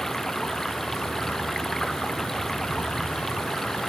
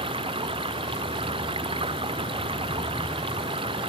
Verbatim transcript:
(no speech)